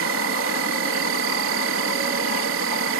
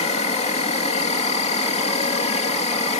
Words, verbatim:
(no speech)